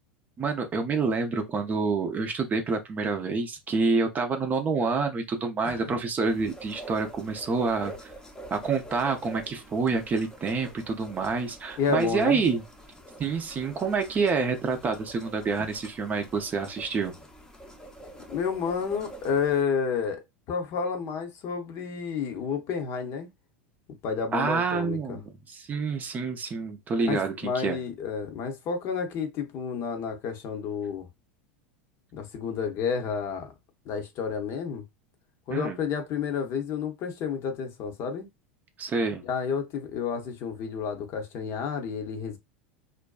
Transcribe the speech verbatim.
Mano, eu me lembro quando eu estudei pela primeira vez que eu tava no nono ano e tudo mais, a professora de, de história começou a, a contar como é que foi aquele tempo e tudo mais. E é Mas bom, e né? aí? Sim, sim, como é que é retratada a Segunda Guerra nesse filme aí que você assistiu? Meu mano, é... então fala mais sobre o Oppenheim, né? O pai da bomba Ah, atômica. sim, sim, sim, tô Mas, ligado quem que é. mas, é, mas focando aqui, tipo, na, na questão do, da Segunda Guerra, da história mesmo, quando eu Hum, aprendi a primeira vez, eu não prestei muita atenção, sabe? sei. E aí eu, tive, eu assisti um vídeo lá do Castanhari, ele